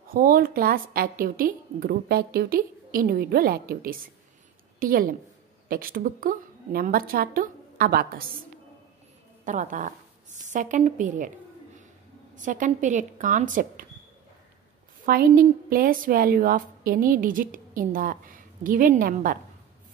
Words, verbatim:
whole class activity, group activity, individual activities. T L M textbook, number chart, abacus. తర్వాత second period. Second period concept. Finding place value of any digit in the given number